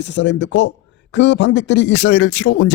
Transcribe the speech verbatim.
사람이 듣고 그 방백들이 이스라엘을 치러 온